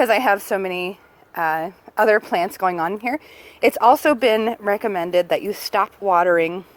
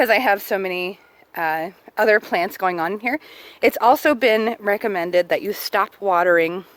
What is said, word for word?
because I have so many uh, other plants going on here. It's also been recommended that you stop watering